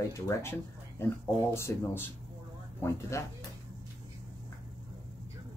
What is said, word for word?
right direction, and all signals point to that.